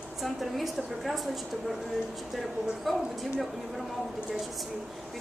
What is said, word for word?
Центр міста прикрасила чотириповерхова будівля універмагу «Дитячий світ».